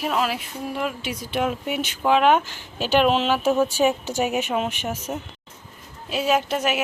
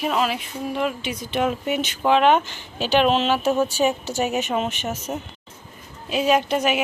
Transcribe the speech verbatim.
অনেক সুন্দর digital print করা। এটার ওড়নাতে হচ্ছে একটা জায়গায় সমস্যা আছে, এই যে একটা জায়গায়